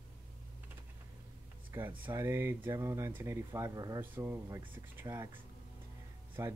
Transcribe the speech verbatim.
It's got side A, demo nineteen eighty-five rehearsal, like six tracks. Side